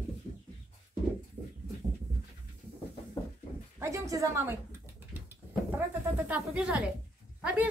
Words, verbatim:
Пойдемте за мамой. Та-та-та-та-та, побежали. Побежали.